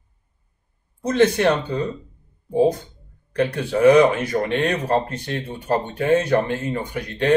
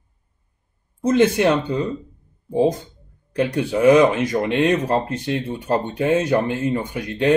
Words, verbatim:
Vous le laissez un peu, bon, quelques heures, une journée, vous remplissez deux ou trois bouteilles, j'en mets une au frigidaire.